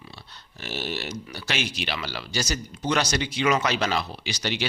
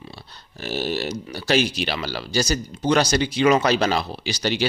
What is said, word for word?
कई कीड़ा, मतलब जैसे पूरा शरीर कीड़ों का ही बना हो, इस तरीके